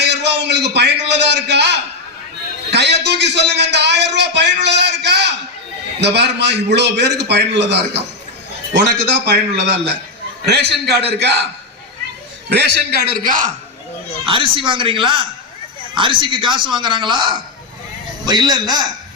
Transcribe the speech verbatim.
ஆயிரம் ரூபாய் உங்களுக்கு பயனுள்ளதா இருக்கா? கையை தூக்கி சொல்லுங்க, இந்த ஆயிரம் ரூபாய் பயனுள்ளதா இருக்கா? இந்த பாருமா, இவ்வளவு பேருக்கு பயனுள்ளதா இருக்கா, உனக்கு தான் பயனுள்ளதா இல்ல. ரேஷன் கார்டு இருக்கா? ரேஷன் கார்டு இருக்கா? அரிசி வாங்குறீங்களா? அரிசிக்கு காசு வாங்குறாங்களா? இல்ல இல்ல.